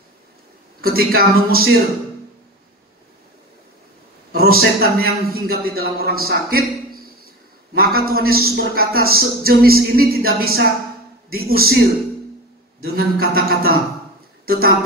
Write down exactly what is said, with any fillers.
ketika mengusir roh setan yang hinggap di dalam orang sakit, maka Tuhan Yesus berkata sejenis ini tidak bisa diusir dengan kata-kata, tetapi